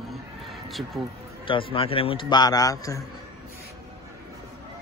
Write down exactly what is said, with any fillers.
Tipo, as máquinas é muito barata.